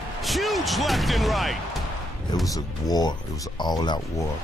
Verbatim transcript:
Huge left and right. It was a war. It was an all-out war.